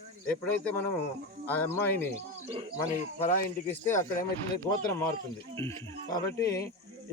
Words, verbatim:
ఎప్పుడైతే మనము ఆ అమ్మాయిని మన పరా ఇంటికి ఇస్తే అక్కడ ఏమైతుంది, గోత్రం మారుతుంది. కాబట్టి